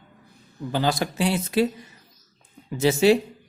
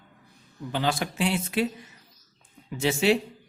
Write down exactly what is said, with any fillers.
बना सकते हैं इसके। जैसे